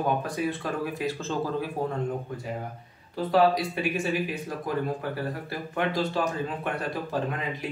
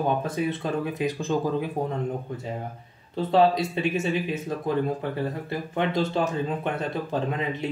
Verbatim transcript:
वापस से यूज़ करोगे, फेस को शो करोगे, फ़ोन अनलॉक हो जाएगा। दोस्तों आप इस तरीके से भी फेस लॉक को रिमूव करके रख सकते हो। बट दोस्तों आप रिमूव करना चाहते हो परमानेंटली